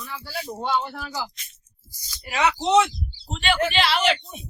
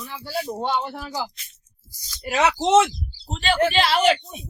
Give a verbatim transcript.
ડોહો આવે છે ને એ રવા કૂદ કૂદે કૂદે આવે કૂદ